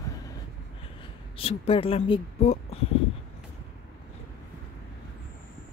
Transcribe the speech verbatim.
super lamig po.